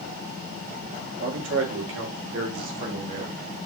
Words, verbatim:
I often try to account for Perry's friendly manner.